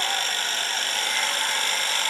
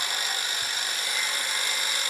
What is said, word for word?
(no speech)